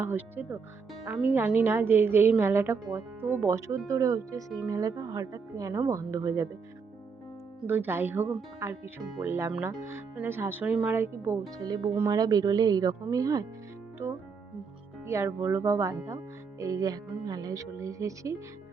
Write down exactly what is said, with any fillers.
হচ্ছে তো আমি জানি না যে যেই মেলাটা কত বছর ধরে হচ্ছে সেই মেলাটা হঠাৎ কেন বন্ধ হয়ে যাবে। তো যাই হোক আর কিছু বললাম না, মানে শাশুড়ি মারা কি বউ ছেলে বৌমারা বেরোলে এইরকমই হয়। তো কি আর বলবো, বাদ দাও। এই যে এখন মেলায় চলে এসেছি।